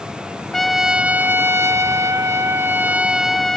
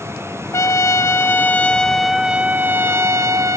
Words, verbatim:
(no speech)